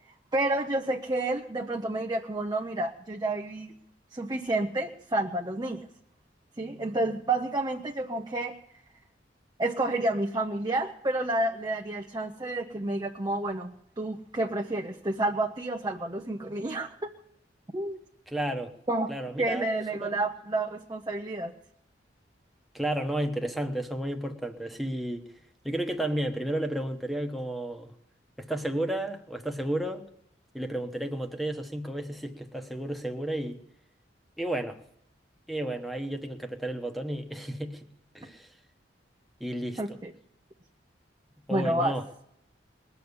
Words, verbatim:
Pero yo sé que él de pronto me diría como, no, mira, yo ya viví suficiente, salva a los niños, ¿sí? Entonces, básicamente yo como que escogería a mi familiar, pero la- le daría el chance de que él me diga como, bueno, ¿tú qué prefieres? ¿Te salvo a ti o salvo a los cinco niños? Claro, Como claro, que le mira, delego súper, la, la responsabilidad. claro, no, interesante, eso es muy importante. Sí, yo creo que también, primero le preguntaría como, ¿estás segura o estás seguro? Y le preguntaría como tres o cinco veces si es que está seguro o segura y, y bueno, y bueno, ahí yo tengo que apretar el botón y, y listo. Ok. Uy, Bueno, vas. no.